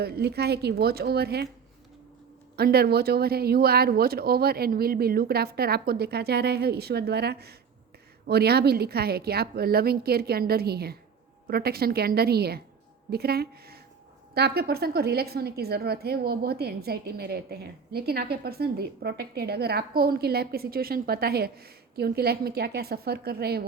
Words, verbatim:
लिखा है कि वॉच ओवर है, अंडर वॉच ओवर है। You are watched over and will be looked after, आपको देखा जा रहा है ईश्वर द्वारा। और यहाँ भी लिखा है कि आप लविंग केयर के अंडर ही हैं, प्रोटेक्शन के अंडर ही है, दिख रहा है। तो आपके पर्सन को रिलैक्स होने की ज़रूरत है, वो बहुत ही एंजाइटी में रहते हैं, लेकिन आपके पर्सन प्रोटेक्टेड। अगर आपको उनकी लाइफ की सिचुएशन पता है कि उनकी लाइफ में क्या क्या सफ़र कर रहे हैं,